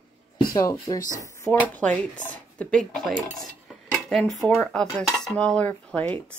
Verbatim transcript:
So there's four plates, the big plates, then four of the smaller plates,